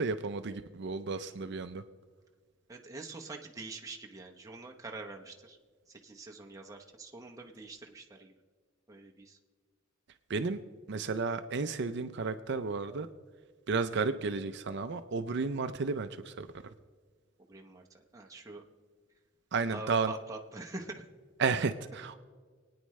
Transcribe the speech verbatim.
da yapamadı gibi oldu aslında bir yandan. Evet, en son sanki değişmiş gibi yani. Jon'a karar vermiştir. sekizinci sezonu yazarken. Sonunda bir değiştirmişler gibi. Öyle bir his. Benim mesela en sevdiğim karakter bu arada biraz garip gelecek sana ama Oberyn Martell'i ben çok severdim. Oberyn Martell. Ha, şu Aynen dağı dağın. patlattı. Evet.